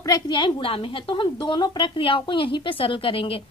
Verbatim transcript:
प्रक्रियाएं गुणा में है, तो हम दोनों प्रक्रियाओं को यहीं पे सरल करेंगे।